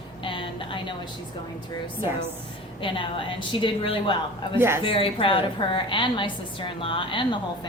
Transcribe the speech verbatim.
and I know what she's going through. So, yes. you know, and she did really well. I was yes, very proud good. of her and my sister-in-law and the whole